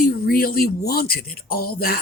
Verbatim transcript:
really wanted it all that